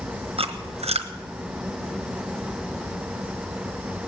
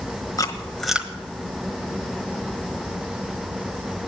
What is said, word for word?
(no speech)